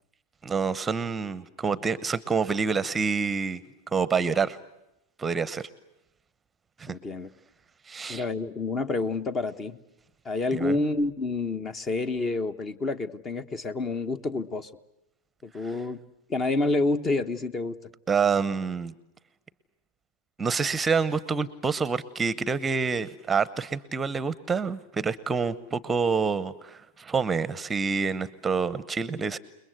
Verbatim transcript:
No, son como, te- son como películas así, como para llorar, podría ser. Entiendo. Mira, ve, yo tengo una pregunta para ti. ¿Hay Dime. alguna serie o película que tú tengas que sea como un gusto culposo? Que tú, que a nadie más le guste y a ti sí te gusta. Am, no sé si sea un gusto culposo porque creo que a harta gente igual le gusta, pero es como un poco fome, así en nuestro en Chile le decimos.